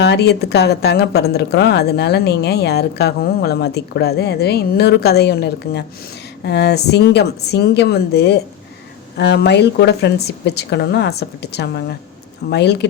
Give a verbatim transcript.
காரியத்துக்காகத்தாங்க பிறந்திருக்கிறோம். அதனால நீங்கள் யாருக்காகவும் உங்களை மாற்றிக்கூடாது. அதுவே இன்னொரு கதை ஒன்று இருக்குங்க. சிங்கம் சிங்கம் வந்து மயில் கூட ஃப்ரெண்ட்ஷிப் வச்சுக்கணும்னு ஆசைப்பட்டுச்சாமாங்க. மயில்கிட்ட